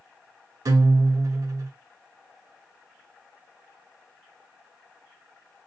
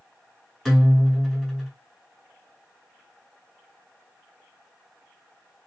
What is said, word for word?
(no speech)